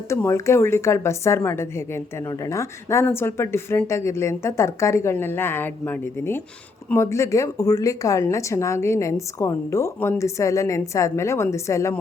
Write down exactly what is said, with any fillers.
ಮತ್ತು ಮೊಳಕೆ ಹುಳ್ಳಿಕಾಳು ಬಸ್ಸಾರು ಮಾಡೋದು ಹೇಗೆ ಅಂತ ನೋಡೋಣ. ನಾನೊಂದು ಸ್ವಲ್ಪ ಡಿಫ್ರೆಂಟಾಗಿರಲಿ ಅಂತ ತರಕಾರಿಗಳನ್ನೆಲ್ಲ ಆ್ಯಡ್ ಮಾಡಿದ್ದೀನಿ. ಮೊದಲಿಗೆ ಹುರುಳಿಕಾಳನ್ನ ಚೆನ್ನಾಗಿ ನೆನೆಸ್ಕೊಂಡು ಒಂದು ದಿವಸ ಎಲ್ಲ ನೆನೆಸಾದ್ಮೇಲೆ ಒಂದು ದಿವಸ ಎಲ್ಲ